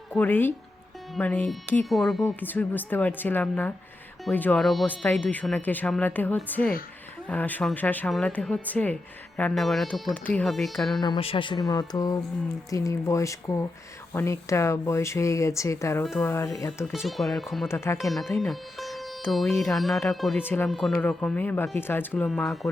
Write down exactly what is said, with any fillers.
করেই মানে কি করব কিছুই বুঝতে পারছিলাম না। ওই জ্বর অবস্থায় দুই সোনাকে সামলাতে হচ্ছে, সংসার সামলাতে হচ্ছে, রান্নাবাড়া তো করতেই হবে, কারণ আমার শাশুড়ি মাও তো তিনি বয়স্ক, অনেকটা বয়স হয়ে গেছে, তারাও তো আর এত কিছু করার ক্ষমতা থাকে না, তাই না? তো ওই রান্নাটা করেছিলাম কোনো রকমে, বাকি কাজগুলো মা করে